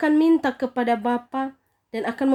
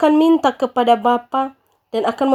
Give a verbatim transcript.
akan minta kepada Bapa dan akan